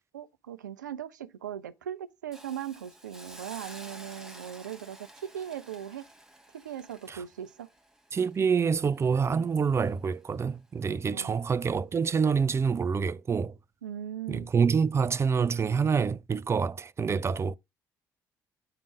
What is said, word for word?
어, 그거 괜찮은데 혹시 그걸 넷플릭스에서만 볼 수 있는 거야? 아니면은 뭐 예를 들어서 티비에도 해? 티비에서도 볼 수 있어? 티비에서도 하는 걸로 알고 있거든. 근데 이게 정확하게 어, 어떤 채널인지는 모르겠고, 이게 음, 공중파 채널 중에 하나일 것 같아. 근데 나도